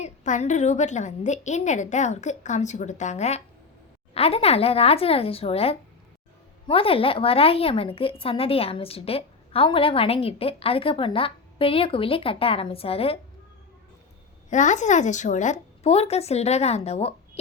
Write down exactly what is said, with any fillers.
பன்று ரூபத்தில் வந்து இந்த இடத்த அவருக்கு காமிச்சு கொடுத்தாங்க. அதனால் ராஜராஜ சோழர் முதல்ல வராகி அம்மனுக்கு சன்னதியை அமைச்சிட்டு அவங்கள வணங்கிட்டு அதுக்கப்புறம் தான் பெரிய கோவிலே கட்ட ஆரம்பித்தார். ராஜராஜ சோழர் போர்க்க செல்றதா இருந்தவோ